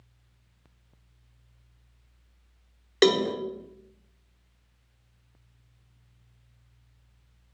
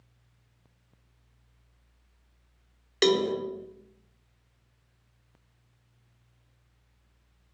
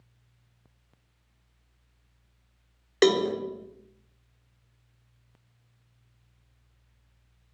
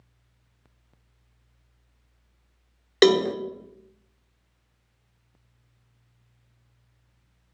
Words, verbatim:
(no speech)